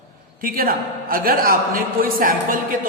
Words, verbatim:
ठीक है ना। अगर आपने कोई सैंपल के